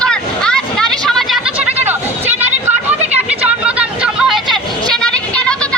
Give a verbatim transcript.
উত্তর আজ নারী সমাজে এত ছোট কেন? যে নারীর গর্ভ থেকে আপনি জন্মদান জন্ম হয়েছেন সে নারীকে কেন তো